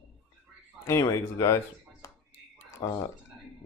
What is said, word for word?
Anyways, guys, uh,